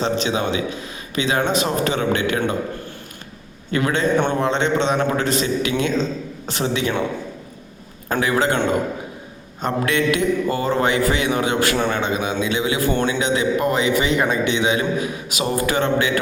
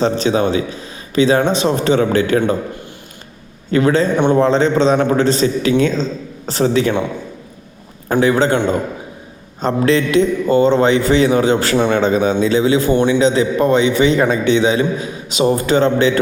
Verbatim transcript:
Search ചെയ്താൽ മതി. അപ്പോൾ ഇതാണ് സോഫ്റ്റ്വെയർ അപ്ഡേറ്റ്. കണ്ടോ, ഇവിടെ നമ്മൾ വളരെ പ്രധാനപ്പെട്ട ഒരു സെറ്റിങ് ശ്രദ്ധിക്കണം. കണ്ടോ, ഇവിടെ കണ്ടോ അപ്ഡേറ്റ് ഓവർ വൈഫൈ എന്ന് പറഞ്ഞ ഓപ്ഷനാണ് കിടക്കുന്നത്. നിലവിൽ ഫോണിൻ്റെ അകത്ത് എപ്പോൾ വൈഫൈ കണക്ട് ചെയ്താലും സോഫ്റ്റ്വെയർ അപ്ഡേറ്റ്